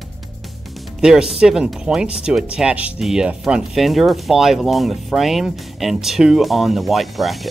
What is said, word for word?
There are seven points to attach the uh, front fender, five along the frame and two on the white bracket.